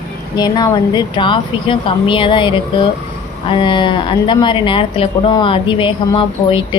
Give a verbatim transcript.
ஏன்னா வந்து டிராஃபிக்கும் கம்மியாக தான் இருக்குது. அந்த மாதிரி நேரத்தில் கூட அதிவேகமாக போயிட்டு